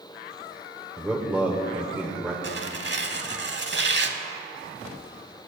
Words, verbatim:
Good luck and keep right.